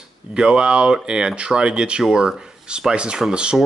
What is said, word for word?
Go out and try to get your spices from the source.